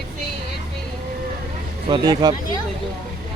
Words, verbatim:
สวัสดีครับ